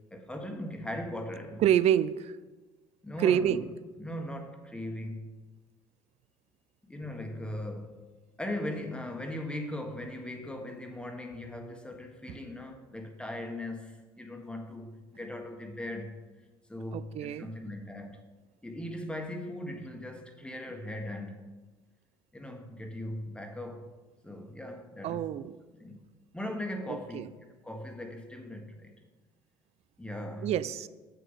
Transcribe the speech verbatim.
How did Harry Potter, I mean. Craving. Craving. No, no, not craving. You know, like uh, I mean, when you, uh, when you wake up, when you wake up in the morning, you have this certain feeling, no, like tiredness. You don't want to get out of the bed, so it's Okay. something like that. You eat spicy food, it will just clear your head and you know get you back up. So yeah, that is Oh, something more of like a coffee. okay. You know, coffee is like a stimulant, right? Yeah. Yes.